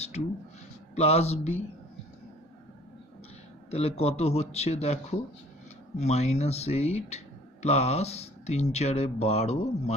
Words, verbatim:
two plus B, তাহলে কত হচ্ছে দেখো মাইনাস এইট প্লাস তিন চারে বারো